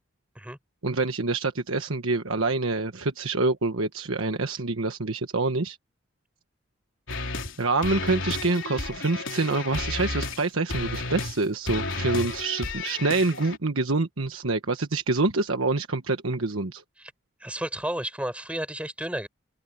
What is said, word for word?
Mhm. Und wenn ich in der Stadt jetzt essen gehe, alleine vierzig Euro jetzt für ein Essen liegen lassen will ich jetzt auch nicht. Ramen könnte ich gehen, kostet so fünfzehn Euro. Was, ich weiß nicht, was Preis-Leistung so das Beste ist. So für so einen sch schnellen, guten, gesunden Snack. Was jetzt nicht gesund ist, aber auch nicht komplett ungesund. Das ist voll traurig. Guck mal, früher hatte ich echt Döner.